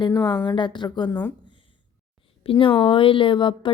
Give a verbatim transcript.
നിന്ന് വാങ്ങേണ്ട അത്രക്കൊന്നും. പിന്നെ ഓയിൽ, പപ്പടം